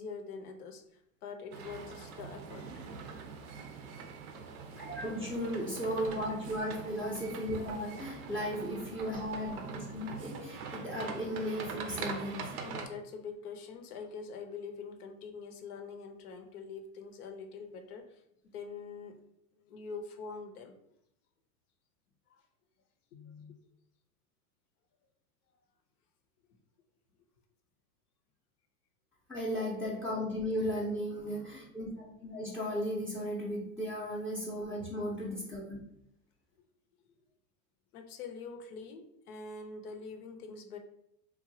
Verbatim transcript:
easier than it is, but it worth the effort. Would you so want your philosophy on life if you had it up in living sentence? That's a big question. I guess I believe in continuous learning and trying to leave things a little better than you found them. I like that continue learning is something I strongly resonate with. There are always so much more to discover. Absolutely, and the leaving things better